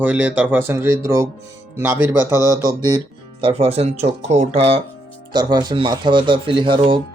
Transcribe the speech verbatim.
হইলে, তারপর আছেন হৃদরোগ, নাভির ব্যথা দ্বারা তবদির, তারপর আছেন চক্ষু ওঠা, তারপর আছেন মাথা ব্যথা, ফিলিহা রোগ,